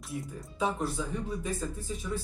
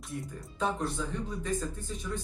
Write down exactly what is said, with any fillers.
діти. Також загибли десять тисяч росіян.